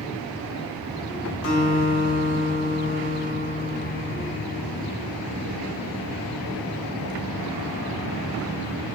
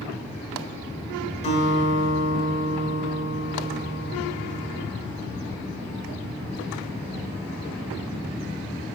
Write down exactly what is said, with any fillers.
(no speech)